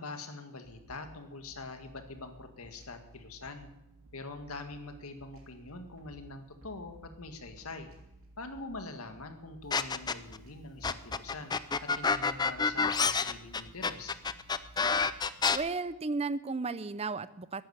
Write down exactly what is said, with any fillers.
basa ng balita tungkol sa iba't ibang protesta at kilusan. Pero ang daming magkaibang opinyon kung alin ang totoo at may saysay. Paano mo malalaman kung tunay na layunin ng isang kilusan at hindi naman para sa sariling interest? Well, tingnan kung malinaw at bukat